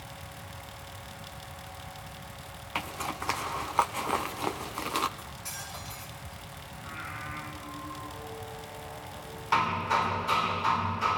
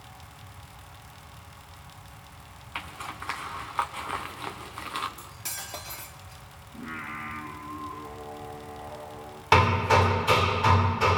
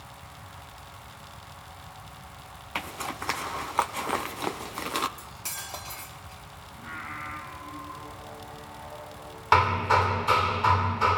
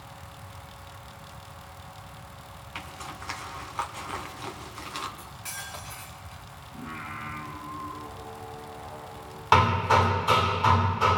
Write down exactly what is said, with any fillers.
(no speech)